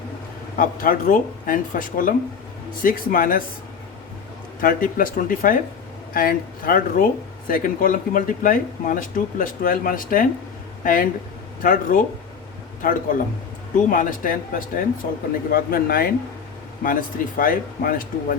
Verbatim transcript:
अब third row and first column, six minus thirty plus twenty five, and third row second column की multiply, minus two plus twelve minus ten, and third row third column to minus ten plus ten, solve करने के बाद में nine minus three five, minus two one